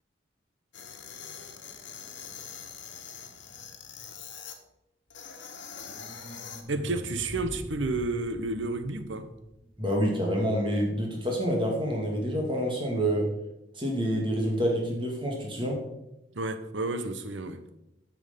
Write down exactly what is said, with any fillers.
Eh Pierre, tu suis un petit peu le, le, le rugby ou pas? Bah oui, carrément. Mais de toute façon, la dernière fois, on en avait déjà parlé ensemble. euh, Tu sais, des, des résultats de l'équipe de France, tu te souviens? Ouais, ouais, ouais, je me souviens, ouais.